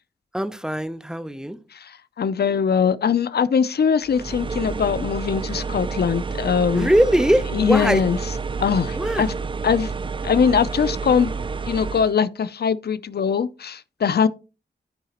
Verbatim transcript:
I'm fine. How are you? I'm very well. Um, I've been seriously thinking about moving to Scotland. Um, Really? Why? yes. Oh, Why? I've, I've, I mean, I've just come, you know, got like a hybrid role that had